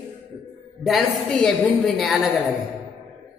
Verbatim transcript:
Density है, भिन्न भिन्न है, अलग अलग है।